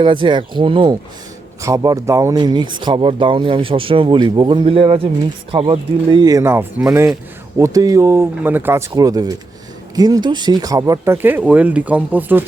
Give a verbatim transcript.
গাছে এখনও খাবার দাওনি, মিক্স খাবার দাওনি। আমি সবসময় বলি বোগনভিলিয়া গাছে মিক্স খাবার দিলেই এনাফ, মানে ওতেই ও মানে কাজ করে দেবে। কিন্তু সেই খাবারটাকে ওয়েল ডিকম্পোজড